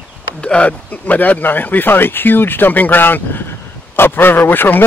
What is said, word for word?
uh, my dad and I, we found a huge dumping ground upriver, which I'm going